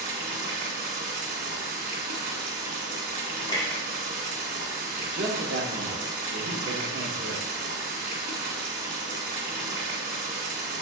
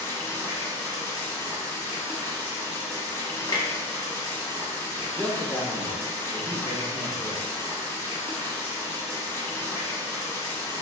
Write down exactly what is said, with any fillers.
Just down the road, the heat limit can't break.